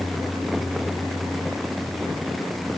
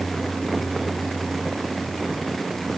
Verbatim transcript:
(no speech)